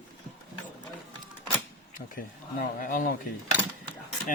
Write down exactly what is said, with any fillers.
Okay, now I unlock it.